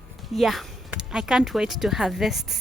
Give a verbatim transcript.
Yeah, I can't wait to harvest